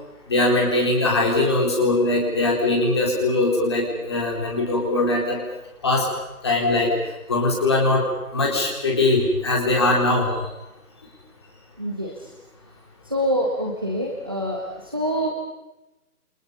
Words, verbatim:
they are maintaining a hygiene also, like they are cleaning their school also, like uh, when we talk about at the past time, like government school are not much pretty as they are now. Yes. So, okay. Uh, so